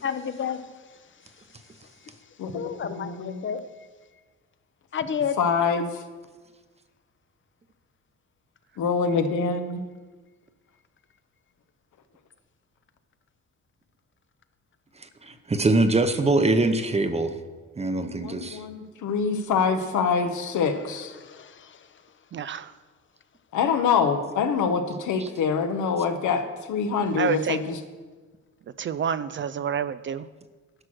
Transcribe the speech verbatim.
Have a good day. Mm-hmm. I did. Five. Rolling again. It's an adjustable eight inch cable. I don't think this. Three, five, five, six. Yeah. I don't know. I don't know what to take there. I don't know. I've got three hundred. I would take just... the two ones as what I would do.